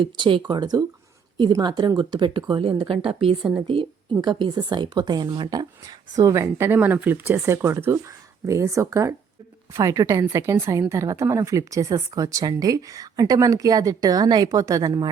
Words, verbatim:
Skip చేయకూడదు, ఇది మాత్రం గుర్తుపెట్టుకోవాలి. ఎందుకంటే ఆ పీస్ అనేది ఇంకా పీసెస్ అయిపోతాయి అన్నమాట. సో వెంటనే మనం ఫ్లిప్ చేసేయకూడదు. వేసి ఒక ఫైవ్ టు టెన్ సెకండ్స్ అయిన తర్వాత మనం ఫ్లిప్ చేసేసుకోవచ్చండి. అంటే మనకి అది టర్న్ అయిపోతుంది అనమాట.